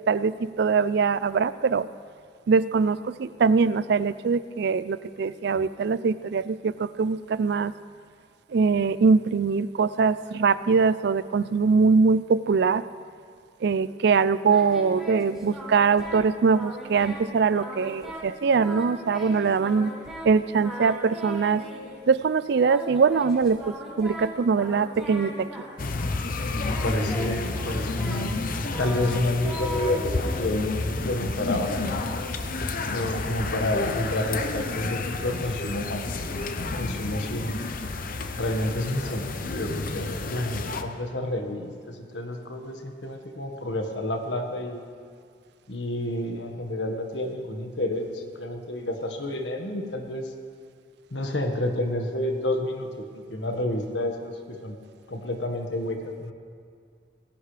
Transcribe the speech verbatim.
tal vez sí todavía habrá, pero desconozco si también, o sea, el hecho de que lo que te decía ahorita, las editoriales yo creo que buscan más eh, imprimir cosas rápidas o de consumo muy, muy popular, eh, que algo de buscar autores nuevos, que antes era lo que se hacía, ¿no? O sea, bueno, le daban el chance a personas desconocidas y bueno, ándale, pues publica tu novela pequeñita aquí. Puede ser, puede ser, tal vez un amigo de lo que para como para encontrar esta profesión realmente es un sentido, porque esas revistas y todas esas cosas simplemente como por gastar la plata y, y en general no tiene ningún interés, simplemente gastar su dinero y tal vez, no sé, entretenerse dos minutos, porque una revista de esas que son completamente huecas, ¿no?